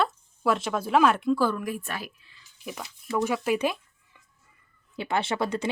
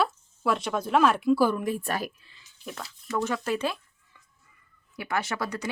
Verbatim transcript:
वरच्या बाजूला मार्किंग करून घ्यायचं आहे. हे पहा, बघू शकता इथे हे पहा, अशा पद्धतीने